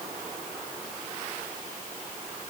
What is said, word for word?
(no speech)